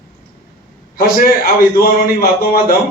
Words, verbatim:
હશે આ વિદ્વાનોની વાતોમાં દમ?